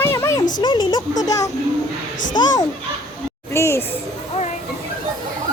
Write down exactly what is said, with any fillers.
I am, I am. Slowly, look to the stone. Please.